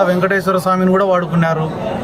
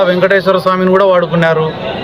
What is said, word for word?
వెంకటేశ్వర స్వామిని కూడా వాడుకున్నారు.